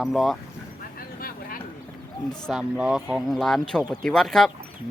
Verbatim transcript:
สามล้อสามล้อของร้านโชคปฏิวัติครับ